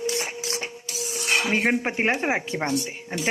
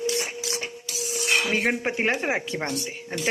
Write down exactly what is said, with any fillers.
मी गणपतीलाच राखी बांधते आणि